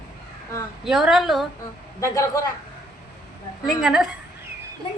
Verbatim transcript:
ఎవరాళ్ళు దగ్గర కూర లింగన